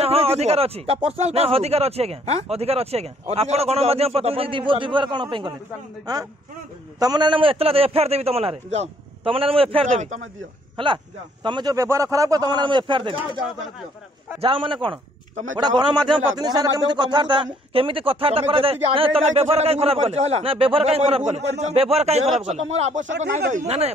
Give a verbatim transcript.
अधिकार अछि पर्सनल ना अधिकार अछि आज्ञा अधिकार अछि आज्ञा आपण गणमाध्यम प्रतिनिधि दिबुर कोन पे गले हां तम ना मु एतला एफआईआर देबी तम ना रे जाओ तम ना मु एफआईआर देबी तमे दियो हला तमे जो व्यवहार खराब कर तम ना मु एफआईआर देबी जाओ माने कोन ओडा गणमाध्यम प्रतिनिधि सार केमिति कथाता केमिति कथाता करा जाय ना तमे व्यवहार काई खराब करले ना व्यवहार काई खराब करले व्यवहार काई खराब करले तमर आवश्यक नाही ना ना